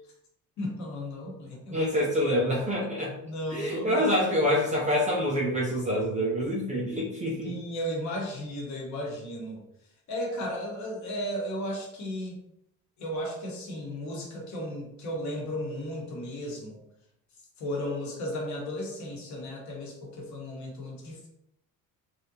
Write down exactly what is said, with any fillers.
Não, não Não lembro. sei se tu lembra. Não, não Eu acho que, eu acho lembro. que só foi essa música que fez sucesso, né? Mas enfim. Sim, eu imagino, eu imagino. É, cara, é, eu acho que eu acho que assim, música que eu, que eu lembro muito mesmo foram músicas da minha adolescência, né? Até mesmo porque foi um momento muito difícil.